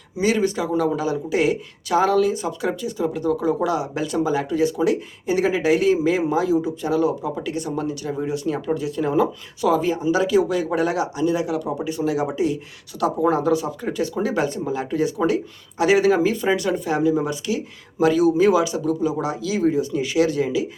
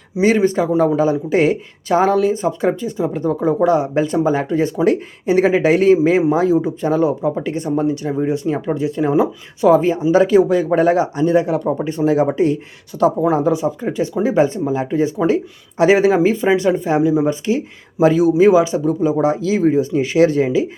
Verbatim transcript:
మీరు మిస్ కాకుండా ఉండాలనుకుంటే ఛానల్ని సబ్స్క్రైబ్ చేసుకున్న ప్రతి ఒక్కరు కూడా బెల్ సింబల్ యాక్టివ్ చేసుకోండి. ఎందుకంటే డైలీ మేము మా యూట్యూబ్ ఛానల్లో ప్రాపర్టీకి సంబంధించిన వీడియోస్ని అప్లోడ్ చేస్తూనే ఉన్నాం. సో అవి అందరికీ ఉపయోగపడేలాగా అన్ని రకాల ప్రాపర్టీస్ ఉన్నాయి కాబట్టి సో తప్పకుండా అందరూ సబ్స్క్రైబ్ చేసుకోండి, బెల్ సింబల్ యాక్టివ్ చేసుకోండి. అదేవిధంగా మీ ఫ్రెండ్స్ అండ్ ఫ్యామిలీ మెంబర్స్కి మరియు మీ వాట్సాప్ గ్రూప్లో కూడా ఈ వీడియోస్ని షేర్ చేయండి.